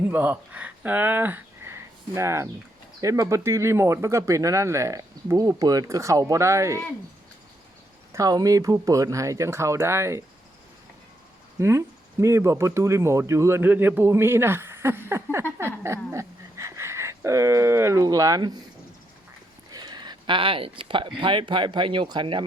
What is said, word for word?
บ่อ่านั่นเห็นมาปฏิรีโมทมันก็เป็นนั่นแหละบู้เปิดก็เข้าบ่ได้เท่ามีผู้เปิดให้จังเข้าได้หืมมีบอกประตูรีโมทอยู่เฮือนเฮือนเนี่ยปูมีนะเออลูกหลานอ่ะไผไผไผยกขัน